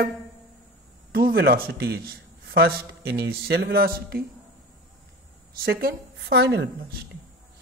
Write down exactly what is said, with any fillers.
two velocities. First, initial velocity. Second, final velocity.